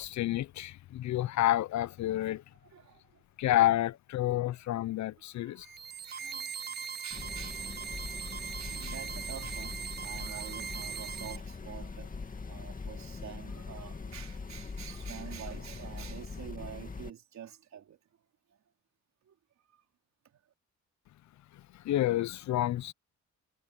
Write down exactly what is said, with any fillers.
In it, do you have a favorite character from that series? That's a tough one. I always have a soft spot uh, for Sam uh, Samwise. Uh, his loyalty is just everything. Yes, from